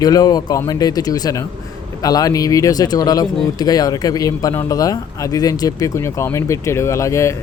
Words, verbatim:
వీడియోలో ఒక కామెంట్ అయితే చూశాను, అలా నీ వీడియోసే చూడాలో పూర్తిగా ఎవరికి ఏం పని ఉండదా అది ఇది అని చెప్పి కొంచెం కామెంట్ పెట్టాడు. అలాగే